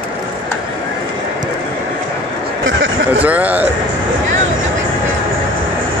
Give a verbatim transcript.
That's all right.